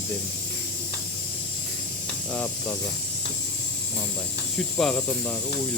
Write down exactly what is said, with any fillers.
Taptaza. Manday. Süt bağıtındağı uylu.